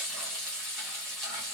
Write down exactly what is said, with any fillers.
(no speech)